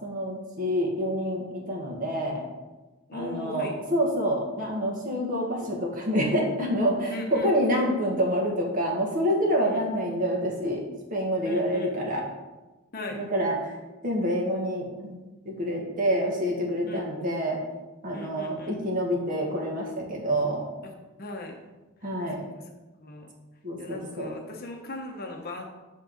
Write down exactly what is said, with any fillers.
そのうちよにんいたので、あの、はい、そうそう、あの集合場所とかね、あの、ここに何分泊まるとか、もうそれぞれわかんないんだよ、私、スペイン語で言われるから。はい、だから、全部英語に言ってくれて、教えてくれたんで、あの、生き延びてこれましたけど。はい。はい。そうそうそう。なんか私もカナダのバン